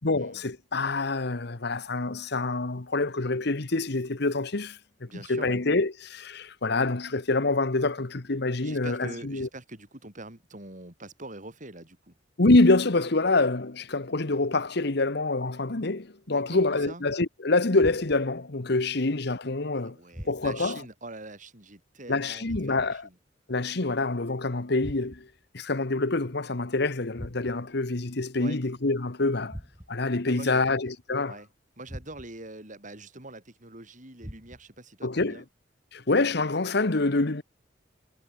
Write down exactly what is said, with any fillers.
Bon, c'est pas, heu, voilà, c'est un c'est un problème que j'aurais pu éviter si j'étais plus attentif, mais bon, Bien je l'ai pas sûr. été. Voilà, donc je suis resté vraiment vingt-deux heures comme tu l'imagines, J'espère heu, que assis, heu j'espère que du coup ton perm ton passeport est refait là, du coup? Oui, bien sûr, parce que voilà, heu, j'ai comme projet de repartir idéalement, heu, en fin d'année, dans toujours D'accord, dans où l'A ça? l'Asie l'Asie de l'Est idéalement, donc heu, Chine, Japon, Ah heu, ouais, la pourquoi pas. Chine, oh là là, la Chine, j'ai La tellement envie Chine, d'aller en bah, Chine. la Chine, voilà, on le vend comme un pays, heu, extrêmement développé, donc moi ça m'intéresse d'aller d'aller un peu visiter ce pays, Ouais. découvrir un peu, bah, voilà, les Moi j'a paysages et cetera. ouais, moi j'adore les, heu, la bah, justement la technologie, les lumières, je sais pas si toi tu OK. aimes bien? Ouais, je suis un grand fan de de lumi